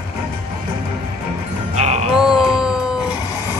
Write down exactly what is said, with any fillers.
Oh.